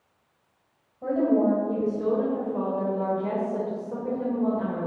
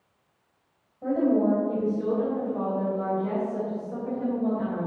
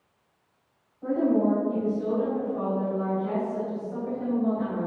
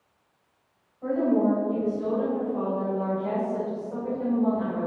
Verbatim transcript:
Furthermore, he bestowed on Trafalgar largesse such as Suffered him among Arabs,